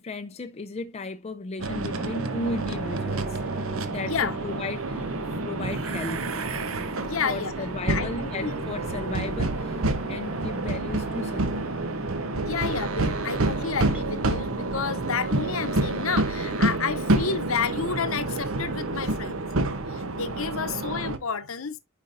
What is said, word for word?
Friendship is a type of relation between two individuals that Yeah, provide provide help yeah, for yeah. I survival, help totally, for survival, and give values to someone. yeah, yeah. be- I totally agree with you because that only I'm saying now. I, I feel valued and accepted with my friends. They give us so importance